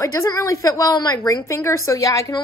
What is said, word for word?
It doesn't really fit well on my ring finger, so yeah, I can only